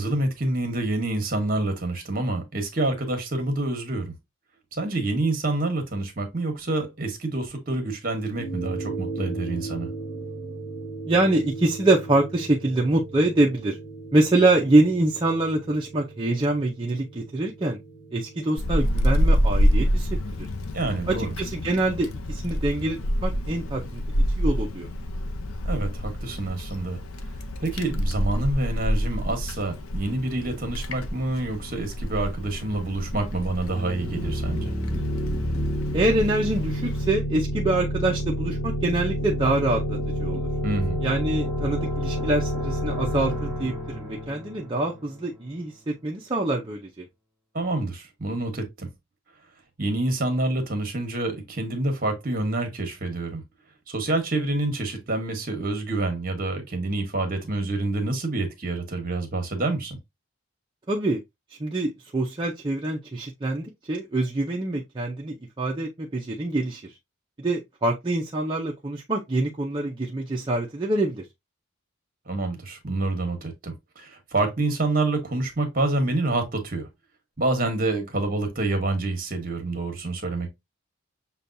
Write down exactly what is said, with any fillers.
Yazılım etkinliğinde yeni insanlarla tanıştım ama eski arkadaşlarımı da özlüyorum. Sence yeni insanlarla tanışmak mı yoksa eski dostlukları güçlendirmek mi daha çok mutlu eder insanı? Yani, ikisi de farklı şekilde mutlu edebilir. Mesela yeni insanlarla tanışmak heyecan ve yenilik getirirken eski dostlar güven ve aidiyet hissettirir. Yani doğru. Açıkçası genelde ikisini dengeli tutmak en tatmin edici yol oluyor. Evet, haklısın aslında. Peki zamanım ve enerjim azsa yeni biriyle tanışmak mı yoksa eski bir arkadaşımla buluşmak mı bana daha iyi gelir sence? Eğer enerjin düşükse eski bir arkadaşla buluşmak genellikle daha rahatlatıcı olur. Hı hı. Yani tanıdık ilişkiler stresini azaltır diyebilirim ve kendini daha hızlı iyi hissetmeni sağlar böylece. Tamamdır, bunu not ettim. Yeni insanlarla tanışınca kendimde farklı yönler keşfediyorum. Sosyal çevrenin çeşitlenmesi, özgüven ya da kendini ifade etme üzerinde nasıl bir etki yaratır biraz bahseder misin? Tabii. Şimdi sosyal çevren çeşitlendikçe özgüvenin ve kendini ifade etme becerin gelişir. Bir de farklı insanlarla konuşmak yeni konulara girme cesareti de verebilir. Tamamdır, bunları da not ettim. Farklı insanlarla konuşmak bazen beni rahatlatıyor. Bazen de kalabalıkta yabancı hissediyorum doğrusunu söylemek.